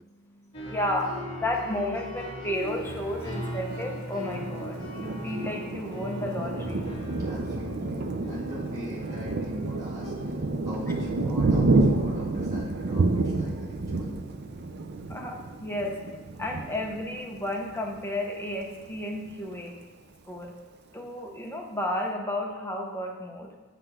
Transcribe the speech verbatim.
Yeah, that moment when payroll shows incentive, oh my god, you feel like you won the lottery. Absolutely. And the way that they would ask how much you got, how much you got after salary drop, it's like a ritual. Uh, yes, and everyone compare A X P and Q A score to, you know, bark about how got more.